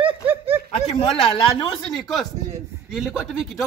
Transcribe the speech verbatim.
Akimola la nusu ni cost. Ilikuwa tu kidogo.